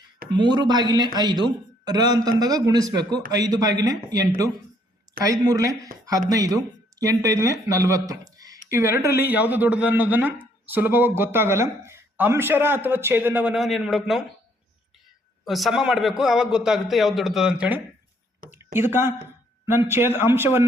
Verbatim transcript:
ಮೂರು ಭಾಗಿಲೆ ಐದು, ರ ಅಂತಂದಾಗ ಗುಣಿಸ್ಬೇಕು, ಐದು ಭಾಗಿಲೆ ಎಂಟು, ಐದು ಮೂರಲೆ ಹದಿನೈದು, ಎಂಟೈದಲೆ ನಲವತ್ತು. ಇವೆರಡರಲ್ಲಿ ಯಾವುದು ದೊಡ್ಡದು ಅನ್ನೋದನ್ನು ಸುಲಭವಾಗಿ ಗೊತ್ತಾಗಲ್ಲ. ಅಂಶರ ಅಥವಾ ಛೇದನವನ್ನು ಏನು ಮಾಡ್ಬೇಕು, ನಾವು ಸಮ ಮಾಡಬೇಕು, ಆವಾಗ ಗೊತ್ತಾಗುತ್ತೆ ಯಾವ್ದು ದೊಡ್ಡದು ಅಂತೇಳಿ. ಇದಕ್ಕೆ ನನ್ನ ಛೇದ ಅಂಶವನ್ನು